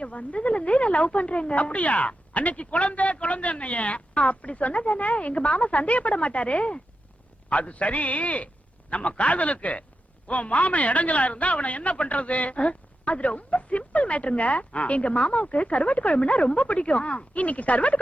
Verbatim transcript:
வந்ததுல இருந்தே நான் லவ் பண்றேங்க. அப்படியா? அன்னைக்கு குழந்தை குழந்தை என்னைய அப்படி சொன்னதானே எங்க மாமா சந்தேகப்பட மாட்டாரு. அது சரி, நம்ம காதலுக்கு உன் மாமா இடைஞ்சலா இருந்தா அவனை என்ன பண்றது? அது ரொம்ப சிம்பிள் மேட்டருங்க. எங்க மாமாவுக்கு கருவாட்டு குழம்புனா ரொம்ப பிடிக்கும். இன்னைக்கு கருவாட்டு